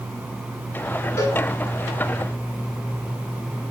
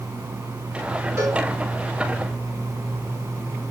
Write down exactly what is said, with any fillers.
(no speech)